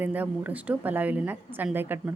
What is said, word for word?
ಮೂರಷ್ಟು ಪಲಾವ್ ಎಲೆನ ಸಣ್ಣದಾಗಿ ಕಟ್ ಮಾಡ್ಕೊಂಡು